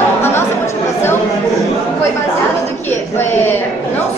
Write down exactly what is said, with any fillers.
A nossa motivação foi baseada no que? É, não